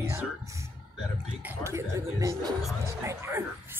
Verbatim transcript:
Research that a big part of that is the constant pressure